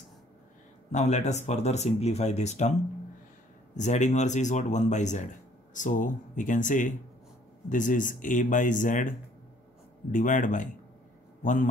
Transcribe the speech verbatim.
Now let us further simplify this term. Z inverse is what? one by Z. So we can say this is A by Z divided by one